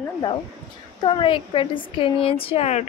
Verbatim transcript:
না দাও। তো আমরা এগ প্যাটিস খেয়ে নিয়েছি আর